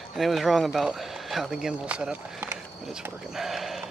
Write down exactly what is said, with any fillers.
And it was wrong about how the gimbal set up, but it's working.